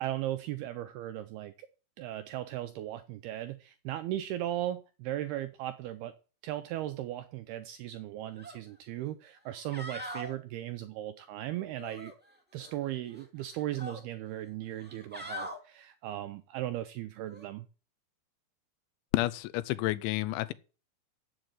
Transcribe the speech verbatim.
I don't know if you've ever heard of, like, uh, Telltale's The Walking Dead. Not niche at all, very, very popular, but Telltale's The Walking Dead season one and season two are some of my favorite games of all time, and I the story the stories in those games are very near and dear to my heart. Um, I don't know if you've heard of them. That's that's a great game. I think